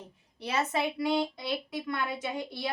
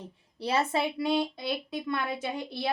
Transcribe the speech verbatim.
या साईडने एक टिप मारायची आहे. या